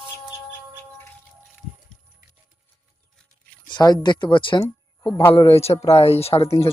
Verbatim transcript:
size দেখতে পাচ্ছেন খুব ভালো রয়েছে, প্রায় সাড়ে তিনশো